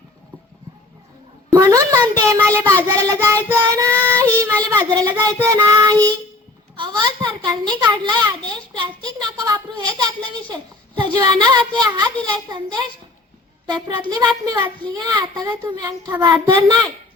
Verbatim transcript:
म्हणून म्हणते मला बाजाराला जायचं नाही, मला बाजाराला जायचं नाही. अव सरकारने काढलाय आदेश, प्लास्टिक नका वापरू हे त्यातला विषय. सजीवांना वाचूया हा दिलाय संदेश. पेपरातली बातमी वाचली की नाही आता काय तुम्ही अंगठा बहादर नाही.